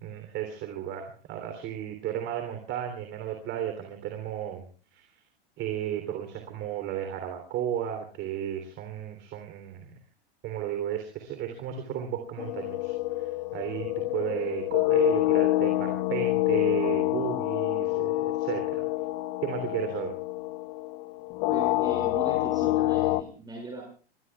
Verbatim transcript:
mm, es el lugar. Ahora, si tú eres más de montaña y menos de playa, también tenemos eh, provincias como la de Jarabacoa, que son, son, como lo digo, es, es, es como si fuera un bosque montañoso. Ahí tú puedes coger, tirarte parapente, buggies, etcétera. ¿Qué más tú quieres saber? Pues eh, mira que sí, me, me ayuda